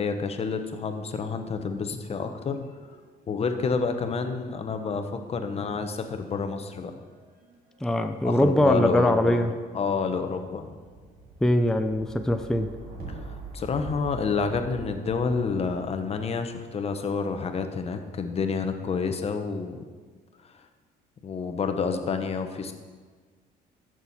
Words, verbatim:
هي كشلة صحاب بصراحة انت هتتبسط فيها اكتر. وغير كده بقى كمان انا بفكر ان انا عايز اسافر برا مصر بقى. اه، في اخرج اوروبا بقى ولا دول لاوروبا. عربيه؟ اه لاوروبا. فين يعني نفسك تروح فين؟ بصراحة اللي عجبني من الدول آه، ألمانيا، شفت لها صور وحاجات هناك، الدنيا هناك كويسة و... وبرضه أسبانيا وفي